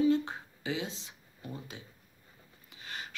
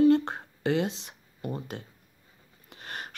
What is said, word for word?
Is ОД.